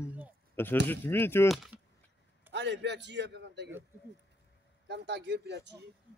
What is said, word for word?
Ça juste mieux, tu vois. Allez, Bertie, ferme ta gueule. Ferme ta gueule, Bertie.